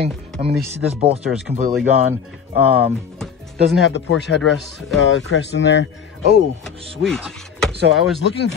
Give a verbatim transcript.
I mean, you see this bolster is completely gone. Um, doesn't have the Porsche headrest uh, crest in there. Oh, sweet. So I was looking for